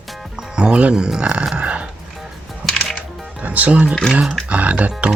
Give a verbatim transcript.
molen. Nah, dan selanjutnya ada tombol